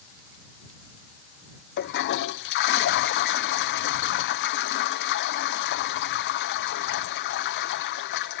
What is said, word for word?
(no speech)